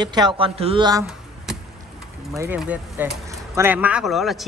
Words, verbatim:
Tiếp theo con thứ mấy điểm biết đây. Con này mã của nó là